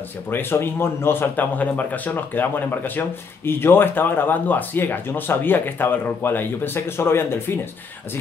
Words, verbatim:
Por eso mismo no saltamos de la embarcación, nos quedamos en la embarcación y yo estaba grabando a ciegas. Yo no sabía que estaba el rorcual ahí, yo pensé que solo habían delfines. Así